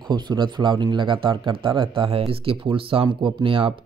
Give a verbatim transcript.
खूबसूरत फ्लावरिंग लगातार करता रहता है। इसके फूल शाम को अपने आप